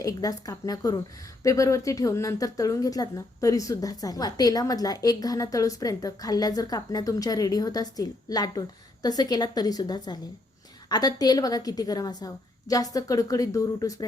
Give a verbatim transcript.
एकदाच कापण्या करून पेपरवरती ठेवून नंतर तळून घेतलात ना तरी सुद्धा चालेल. तेलामधला एक घाणा तळूसपर्यंत खाल्ल्या जर कापण्या तुमच्या रेडी होत असतील लाटून तसं केलात तरी सुद्धा चालेल. आता तेल बघा किती गरम असावं, जास्त कडकडीत धूर उठूसपर्यंत